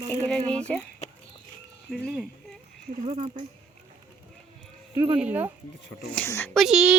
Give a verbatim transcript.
এগুলো নিয়েছে কहाँ पे ছোট